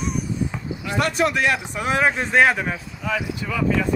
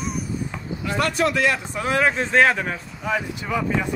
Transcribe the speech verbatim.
Šta će onda jede? Sad on je rekao da jede nešto. Ajde, ćevapi, ja sam